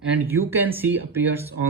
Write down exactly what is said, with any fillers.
and you can see appears on